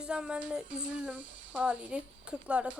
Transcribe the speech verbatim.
yüzden ben de üzüldüm haliyle. kırklarda